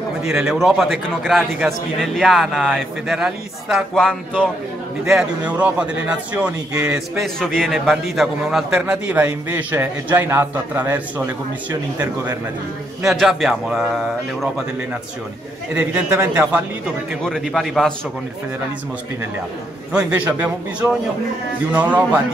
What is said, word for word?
come dire, l'Europa tecnocratica spinelliana e federalista, quanto l'idea di un'Europa delle nazioni che spesso viene bandita come un'alternativa e invece è già in atto attraverso le commissioni intergovernative. Noi già abbiamo l'Europa delle nazioni ed evidentemente ha fallito perché corre di pari passo con il federalismo spinelliano. Noi invece abbiamo bisogno di un'Europa